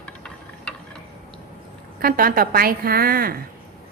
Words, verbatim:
ขั้นตอนต่อไปค่ะ